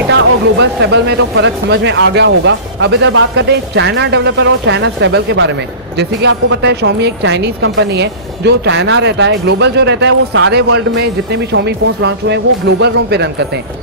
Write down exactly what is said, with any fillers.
और global stable में तो फर्क समझ में आ गया होगा। अब इधर बात करते हैं चाइना डेवलपर और चाइना स्टेबल के बारे में। जैसे कि आपको पता है Xiaomi एक चाइनीज कंपनी है जो चाइना रहता है। ग्लोबल जो रहता है वो सारे वर्ल्ड में जितने भी Xiaomi फोन्स लॉन्च हुए हैं वो ग्लोबल रोम पे रन करते हैं।